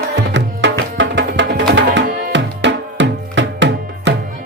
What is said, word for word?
(no speech)